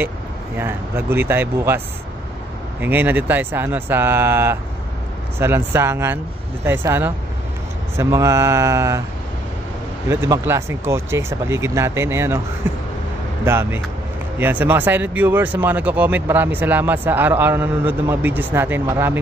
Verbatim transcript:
Yan, vlog ulit tayo bukas. E ngayon nandito tayo sa ano, sa sa lansangan. Dito tayo sa ano, sa mga iba't ibang klaseng kotse sa paligid natin. Ayan o, dami. Yan, sa mga silent viewers, sa mga nagko-comment, maraming salamat sa araw-araw nanonood ng mga videos natin. Maraming